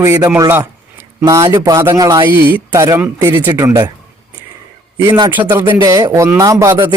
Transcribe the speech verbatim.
വീതമുള്ള നാല് പാദങ്ങളായി തരം തിരിച്ചിട്ടുണ്ട്. ഈ നക്ഷത്രത്തിൻ്റെ ഒന്നാം പാദത്തിൽ